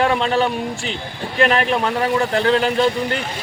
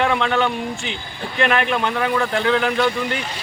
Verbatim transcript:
మండలం నుంచి ముఖ్య నాయకుల మందరం కూడా తరలి వెళ్ళడం జరుగుతుంది.